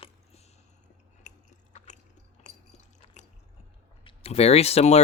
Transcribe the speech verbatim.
Very similar